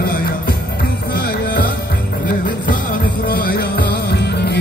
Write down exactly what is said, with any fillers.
كفاية الإنسان فرايا